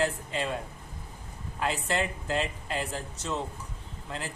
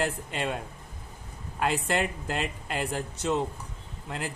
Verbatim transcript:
as ever. I said that as a joke. मैंने